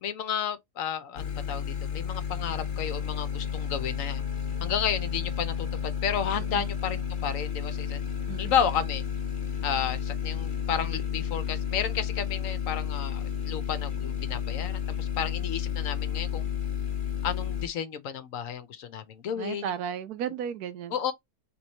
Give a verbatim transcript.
May mga, ah, ano ba tawag dito, may mga pangarap kayo o mga gustong gawin na hanggang ngayon hindi niyo pa natutupad pero handa niyo pa rin tuparin, 'di ba, sa isa halimbawa kami, ah, sa yung parang before kasi meron kasi kami ngayon parang, ah, lupa na binabayaran tapos parang iniisip na namin ngayon kung anong disenyo ba ng bahay ang gusto naming Ay gawin. taray, maganda yung ganyan. Oo.